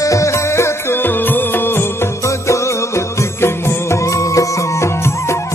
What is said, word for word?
(no speech)